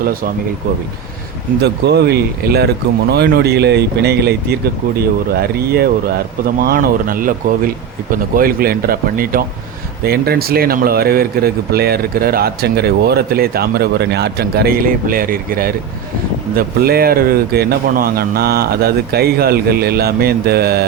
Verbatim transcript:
சுவாமிகள் கோவில். இந்த கோவில் எல்லாருக்கும் நோய் நொடிகளை பிணைகளை தீர்க்கக்கூடிய ஒரு அரிய ஒரு அற்புதமான ஒரு நல்ல கோவில். இப்போ இந்த கோவிலுக்குள்ளே என்ட்ரா பண்ணிட்டோம். இந்த என்ட்ரன்ஸ்லேயே நம்மளை வரவேற்கிறதுக்கு பிள்ளையார் இருக்கிறார். ஆற்றங்கரை ஓரத்திலே தாமிரபரணி ஆற்றங்கரையிலே பிள்ளையார் இருக்கிறார். இந்த பிள்ளையாருக்கு என்ன பண்ணுவாங்கன்னா, அதாவது கைகால்கள் எல்லாமே இந்த